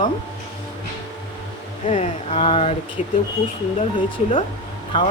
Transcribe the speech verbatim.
হ্যাঁ, আর খেতেও খুব সুন্দর হয়েছিল।